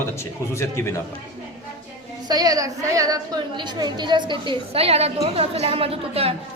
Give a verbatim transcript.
बहुत अच्छे, खुसूसियत की बिना पर। सही आदत सही आदत को इंग्लिश में इंटीजर्स कहते हैं। सही आदत दोनों तरफ से लामहदूद होता है।